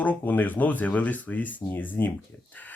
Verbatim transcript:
року у них знов з'явились свої знімки.